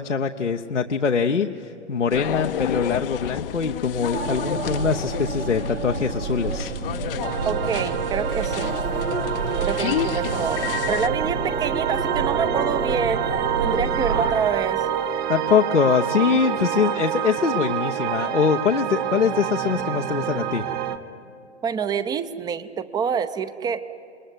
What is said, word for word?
chava que es nativa de ahí, morena, pelo largo, blanco y como algunas especies de tatuajes azules. Ok, creo que sí. Creo que sí. Pero la vi bien pequeñita, así que no me acuerdo bien. Tendría que verla otra vez. Tampoco, sí, pues sí, esa es, es buenísima. Oh, ¿cuáles de, ¿Cuáles de esas son las que más te gustan a ti? Bueno, de Disney te puedo decir que